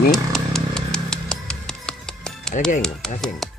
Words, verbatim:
Ini. Ada geng, ada geng.